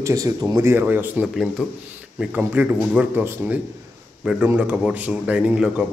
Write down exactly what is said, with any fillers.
వచ్చేసి తొమ్మిది ఇరవై వస్తుంది ప్లింత్ మీకు కంప్లీట్ వుడ్ వర్క్ వస్తుంది బెడ్రూమ్లో కబోర్డ్స్ డైనింగ్లో కబోర్డ్స్